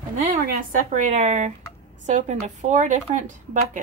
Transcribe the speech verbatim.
And then we're going to separate our soap into four different buckets.